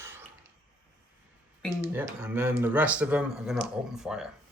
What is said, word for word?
Bing. Yep, and then the rest of them are going to open fire.